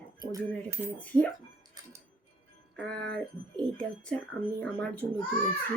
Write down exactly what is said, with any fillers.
ওর জন্য এটা কিনেছি। আর এইটা হচ্ছে আমি আমার জন্য কিনেছি।